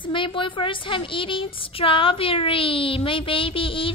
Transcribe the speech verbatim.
It's my boy first time eating strawberry. My baby eating